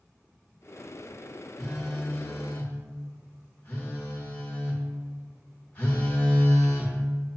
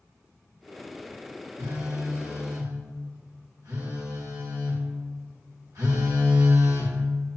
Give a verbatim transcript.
(no speech)